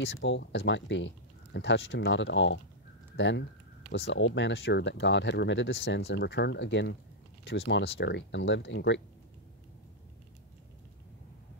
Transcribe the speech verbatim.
peaceable as might be, and touched him not at all. Then was the old man assured that God had remitted his sins, and returned again to his monastery, and lived in great